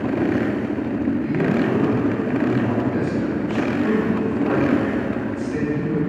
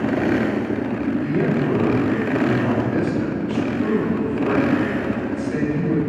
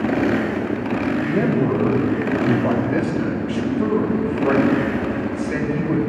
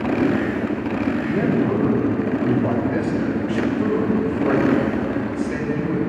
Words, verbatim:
The Emperor, by this should said he would